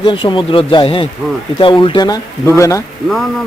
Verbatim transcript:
সমুদ্র যায়, হ্যাঁ, এটা উল্টে না, ডুবে না? না না